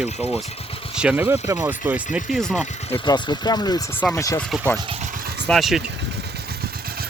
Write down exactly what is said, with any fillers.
Ось ще не випрямилась, тобто не пізно, якраз випрямлюється, саме час копати. Значить,